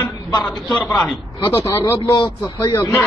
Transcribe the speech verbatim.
برا دكتور ابراهيم هذا تعرض له صحيا.